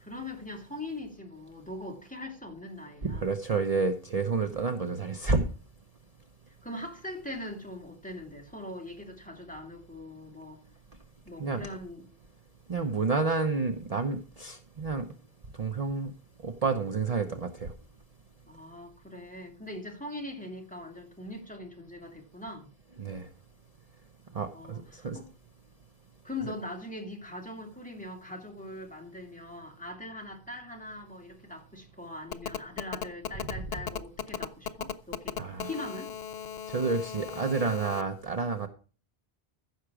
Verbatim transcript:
그러면 그냥 성인이지 뭐. 너가 어떻게 할 수 없는 나이야. 그렇죠. 이제 제 손을 떠난 거죠 사실상. 그럼 학생 때는 좀 어땠는데? 서로 얘기도 자주 나누고 뭐, 뭐 그냥, 그런 그냥 무난한 남 그냥 동형 오빠 동생 사이였던 것 같아요. 아 그래. 근데 이제 성인이 되니까 완전 독립적인 존재가 됐구나. 네. 아 어. 서, 그럼 너 나중에 네 가정을 꾸리며 가족을 만들며 아들 하나 딸 하나 뭐 이렇게 낳고 싶어? 아니면 아들 아들 딸 딸 딸 뭐 어떻게 낳고 싶어? 너 이렇게 아, 희망은? 저도 역시 아들 하나 딸 하나가